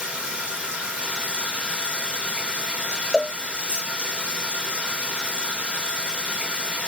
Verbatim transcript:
(no speech)